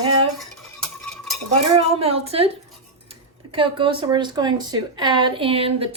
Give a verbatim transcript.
I have the butter all melted, the cocoa, so we're just going to add in the